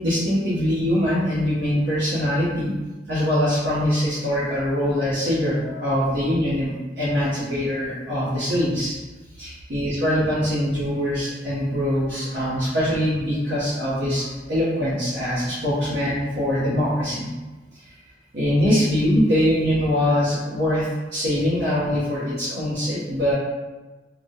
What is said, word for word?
distinctively human and humane personality, as well as from his historical role as savior of the Union and emancipator of the slaves. His relevance endures and grows, um, especially because of his eloquence as a spokesman for democracy. In his view, the Union was worth saving not only for its own sake, but